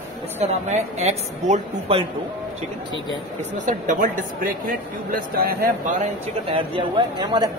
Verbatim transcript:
इसका नाम है x bolt two point two. ठीक है ठीक है। इसमें सर डबल डिस्क ब्रेक है, ट्यूबलेस टायर है, बारह इंची का टायर दिया हुआ है, एम आर एफ